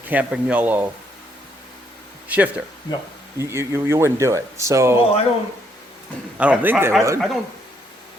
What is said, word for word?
Campagnolo shifter. No. You, you, you wouldn't do it. So well, I don't. I don't think they I, would. I, I don't.